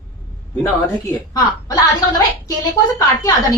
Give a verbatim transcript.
बिना आधे किए। हाँ मतलब आधे का मतलब है केले को ऐसे काट के आधा नहीं